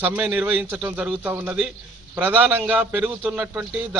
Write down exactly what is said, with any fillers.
సమ్మె నిర్వహించడం జరుగుతూ ఉన్నది. ప్రధానంగా పెరుగుతున్నటువంటి